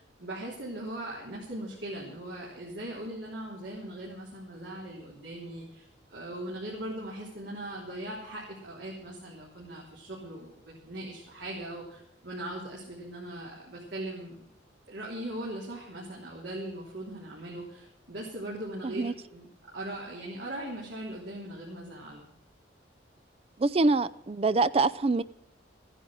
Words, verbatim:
باحس اللي هو نفس المشكلة، اللي هو إزاي أقول اللي أنا عاوزاه من غير مثلًا ما أزعّل اللي قدّامي، آآ ومن غير برضه ما أحس إن أنا ضيّعت حقي في أوقات مثلًا لو كنا في الشغل وبنتناقش في حاجة و وأنا عاوزة أثبت إن أنا باتكلم رأيي هو اللي صح مثلًا أو ده اللي المفروض هنعمله، بس برضه من غير فاهماكِ. أرا يعني أراعي مشاعر اللي قدّامي من غير ما أزعّله. بُصّي، أنا بدأت أفهم